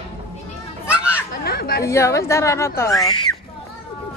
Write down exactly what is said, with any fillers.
Iya wis darana to.